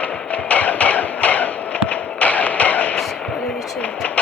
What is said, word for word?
Böyle geçelim.